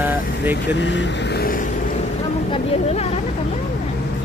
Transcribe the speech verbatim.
Direction. Kamu kan dia heula arahna ka mana?